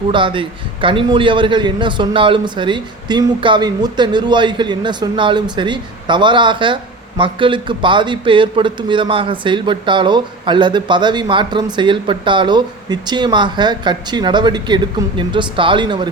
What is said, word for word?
கூடாது. கனிமொழி அவர்கள் என்ன சொன்னாலும் சரி, திமுகவின் மூத்த நிர்வாகிகள் என்ன சொன்னாலும் சரி, தவறாக மக்களுக்கு பாதிப்பை ஏற்படுத்தும் விதமாக செயல்பட்டாலோ அல்லது பதவி மாற்றம் செயல்பட்டாலோ நிச்சயமாக கட்சி நடவடிக்கை எடுக்கும் என்று ஸ்டாலின் அவர்கள்